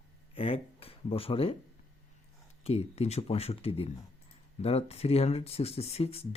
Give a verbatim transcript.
এক বছরে কি তিনশো পঁয়ষট্টি দিন, দ্বারা থ্রি হান্ড্রেড সিক্সটি সিক্স